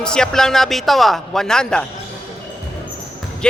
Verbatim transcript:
Siap lang nabitaw ah, one hand ah.